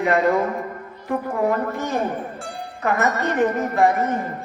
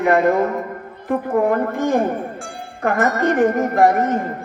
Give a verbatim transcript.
यारों तू कौन की है, कहाँ की रहने वाली है?